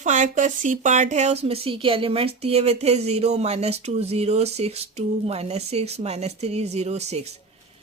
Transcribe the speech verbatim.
Five का C part है, उसमें सी के एलिमेंट्स दिए हुए थे zero minus two zero six to minus six minus three zero six.